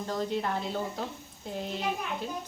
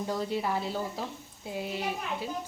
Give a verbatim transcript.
जे राहिलेलं होतं ते म्हणजे